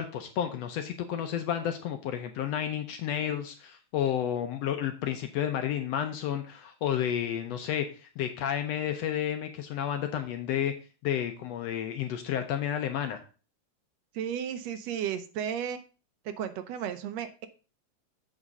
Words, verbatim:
post-punk. No sé si tú conoces bandas como por ejemplo Nine Inch Nails o lo- el principio de Marilyn Manson o de, no sé, de K M F D M, que es una banda también de, de como de industrial también alemana. Sí, sí, sí, este, te cuento que Nelson me